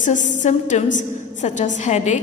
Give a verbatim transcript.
symptoms such as headache,